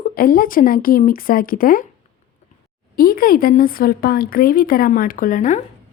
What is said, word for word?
ಎಲ್ಲ ಚೆನ್ನಾಗಿ ಮಿಕ್ಸ್ ಆಗಿದೆ. ಈಗ ಇದನ್ನು ಸ್ವಲ್ಪ ಗ್ರೇವಿ ಥರ ಮಾಡ್ಕೊಳ್ಳೋಣ.